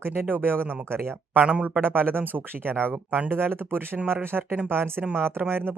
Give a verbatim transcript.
പോക്കറ്റിന്റെ ഉപയോഗം നമുക്കറിയാം. പണം ഉൾപ്പെടെ പലതും സൂക്ഷിക്കാനാകും. പണ്ടുകാലത്ത് പുരുഷന്മാരുടെ ഷർട്ടിനും പാൻസിനും മാത്രമായിരുന്നു